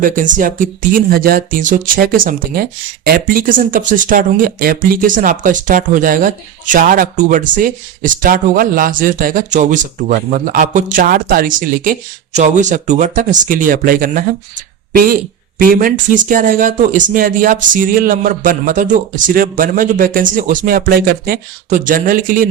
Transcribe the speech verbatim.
Vacancy आपकी तीन हजार तीन सौ छह के समथिंग है। एप्लीकेशन कब से स्टार्ट होंगे? एप्लीकेशन आपका स्टार्ट हो जाएगा चार अक्टूबर से स्टार्ट होगा, लास्ट डेट आएगा चौबीस अक्टूबर। मतलब आपको चार तारीख से लेके चौबीस अक्टूबर तक इसके लिए अप्लाई करना है। पे पेमेंट फीस क्या रहेगा? तो इसमें यदि आप सीरियल नंबर वन मतलब जो सीरियल वन में जो वैकेंसी है उसमें अप्लाई करते हैं तो जनरल के लिए